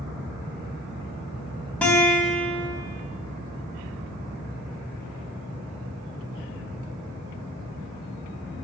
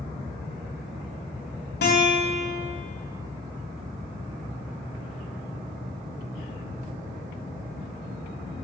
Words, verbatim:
(no speech)